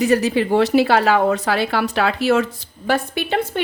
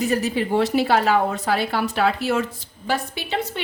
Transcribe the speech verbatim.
जल्दी फिर गोश्त निकाला और सारे काम स्टार्ट किए और बस स्पीडम स्पीड